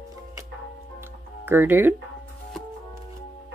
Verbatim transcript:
Gerdude.